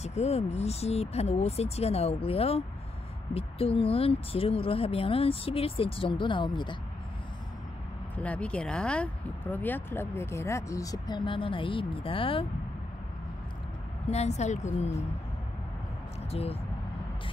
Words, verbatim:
지금 이십오 센티미터가 나오고요. 밑둥은 지름으로 하면은 십일 센티미터 정도 나옵니다. 클라비게라, 유프로비아 클라비게라 이십팔만 원 아이입니다. 흰안살금 아주